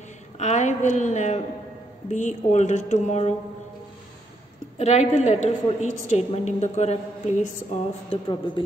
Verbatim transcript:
I will be older tomorrow. Write the letter for each statement in the correct place of the probability.